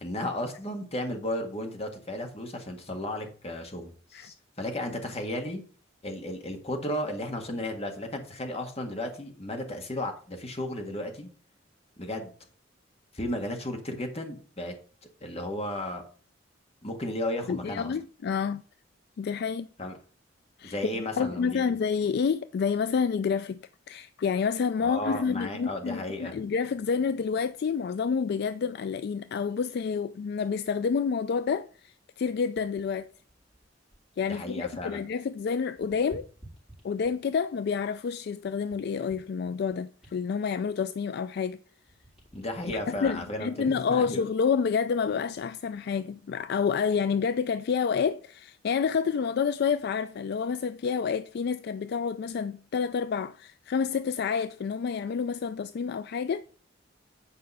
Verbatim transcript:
انها اصلا تعمل باوربوينت ده وتدفع لها فلوس عشان تطلع لك آه، شغل. فلك ان تتخيلي ال ال القدره اللي احنا وصلنا ليها دلوقتي. لك ان تتخيلي اصلا دلوقتي مدى تاثيره ع- ده في شغل دلوقتي بجد، في مجالات شغل كتير جدا بقت اللي هو ممكن الاي اي ياخد ال مكانها اصلا. إيه آي اه دي حقيقة. فاهم؟ زي ايه مثلا؟ قولي مثلا لي. زي ايه؟ زي مثلا الجرافيك. يعني مثلا معظم اه مثلا معاك، اه دي حقيقه. الجرافيك ديزاينر دلوقتي معظمهم بجد مقلقين، او بص هي هما بيستخدموا الموضوع ده كتير جدا دلوقتي. دي يعني في حقيقه ناس بتبقى فعلا. جرافيك ديزاينر قدام قدام كده ما بيعرفوش يستخدموا الاي اي في الموضوع ده، في ان هم يعملوا تصميم او حاجة. دي حقيقه بحس فعلا، على فكره بحس ان متفق اه معاك. شغلهم بجد ما بقاش احسن حاجه، او أو يعني بجد كان فيها اوقات. يعني انا دخلت في الموضوع ده شويه، فعارفه اللي هو مثلا في اوقات في ناس كانت بتقعد مثلا تلات اربع خمس ست ساعات في ان هم يعملوا مثلا تصميم او حاجه.